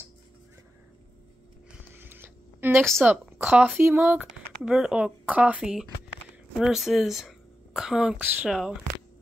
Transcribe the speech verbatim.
Next up, coffee mug or coffee versus conch shell.